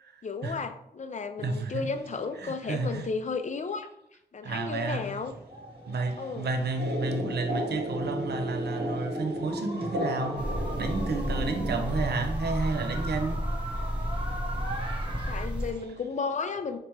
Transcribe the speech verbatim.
dữ quá, nên là mình chưa dám thử, cơ thể mình thì hơi yếu á. Bạn thấy À như vậy thế à? nào? Vậy Ừ. vậy về về một lần mà chơi cầu lông là là là rồi phân phối sức như thế nào? Đánh từ từ đánh chậm thôi hả? Hay hay là đánh nhanh? Tại vì mình cũng mới á, mình